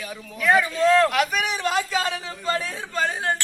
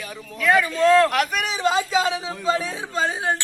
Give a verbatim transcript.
அசரீர் வாக்காளர் பனிர் பனிரெண்டு